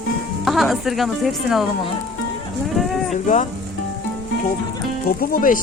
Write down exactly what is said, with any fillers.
Aha ısırgan otu. Hepsini alalım onu. Isırgan. Top, topu mu beş?